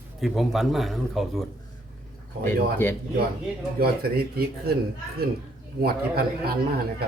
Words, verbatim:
ที่ผมฝันมามันเข้าสุดขอย้อนย้อนย้อนสถิติขึ้นขึ้นงวดที่ผ่านๆมานะครับ